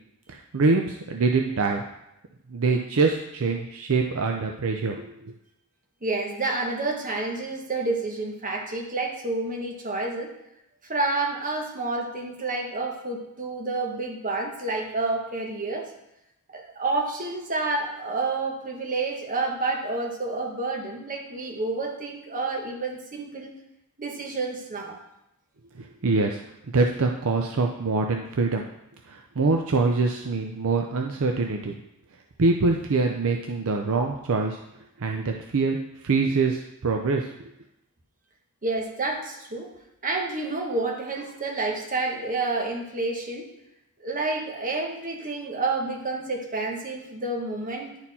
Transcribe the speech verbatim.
Dreams didn't die, they just changed shape under pressure. Yes, the another challenge is the decision fatigue, like so many choices from uh, small things like a food to the big ones like uh, careers. Options are a privilege uh, but also a burden. Like we overthink uh, even simple decisions now. Yes, that's the cost of modern freedom. More choices mean more uncertainty. People fear making the wrong choice, and that fear freezes progress. Yes, that's true. And you know what else? The lifestyle uh, inflation, like everything uh, becomes expensive the moment